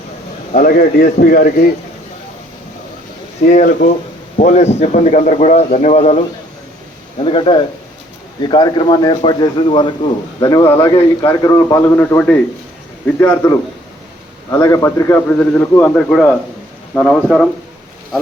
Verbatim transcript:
అలాగే డిఎస్పీ గారికి, సిఐలకు, పోలీస్ సిబ్బందికి అందరికీ కూడా ధన్యవాదాలు. ఎందుకంటే ఈ కార్యక్రమాన్ని ఏర్పాటు చేసినందుకు వాళ్ళకు ధన్యవాదాలు. అలాగే ఈ కార్యక్రమంలో పాల్గొన్నటువంటి విద్యార్థులు, అలాగే పత్రికా ప్రతినిధులకు అందరికీ కూడా నా నమస్కారం.